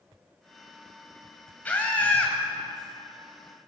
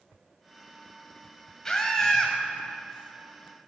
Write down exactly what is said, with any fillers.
(no speech)